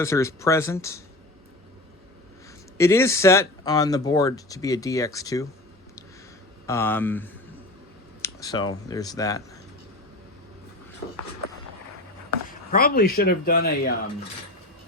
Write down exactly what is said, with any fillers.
is present. It is set on the board to be a D X two. Um, so there's that. Probably should have done a um,